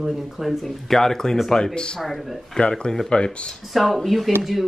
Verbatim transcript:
and cleansing. Gotta clean the pipes. This is a big part of it. Gotta clean the pipes. So you can do